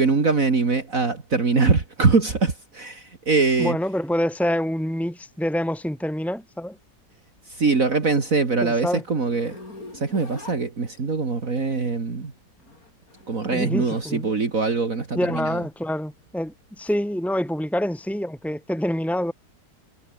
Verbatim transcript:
que nunca me animé a terminar cosas. Eh, Bueno, pero puede ser un mix de demos sin terminar, ¿sabes? sí, lo repensé, pero a la ¿Quién vez es sabe? como que, ¿sabes qué me pasa? Que me siento como re, mm, como re Es desnudo si difícil. publico algo que no está Ya, terminado. claro. Eh, sí, no, y publicar en sí, aunque esté terminado.